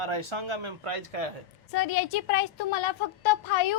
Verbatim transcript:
आहे सांगा ma'am price काय आहे? सर याची प्राइस तुम्हाला फक्त फाईव्ह